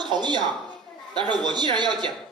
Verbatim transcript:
同意啊，但是我依然要讲。